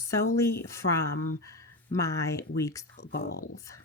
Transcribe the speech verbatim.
solely from my week's goals.